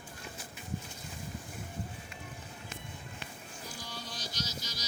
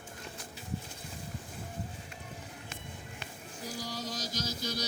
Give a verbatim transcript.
Salavat getire